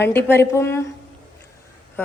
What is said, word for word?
അണ്ടിപ്പരിപ്പും